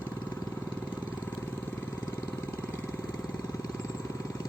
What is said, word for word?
(no speech)